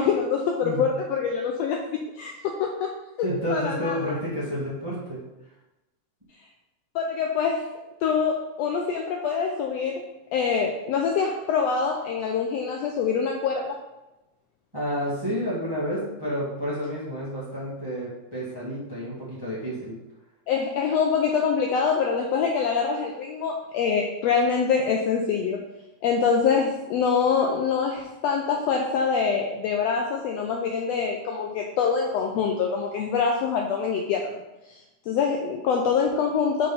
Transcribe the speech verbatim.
hablando súper fuerte porque yo no soy así. Entonces, ¿cómo practicas el deporte? Porque pues tú, uno siempre puede subir, eh, no sé si has probado en algún gimnasio subir una cuerda. Ah, sí, alguna vez, pero por eso mismo es bastante pesadito y un poquito difícil. Es, es un poquito complicado, pero después de que le agarras el ritmo, eh, realmente es sencillo. Entonces, no, no es tanta fuerza de, de brazos, sino más bien de como que todo en conjunto, como que es brazos, abdomen y piernas. Entonces, con todo en conjunto,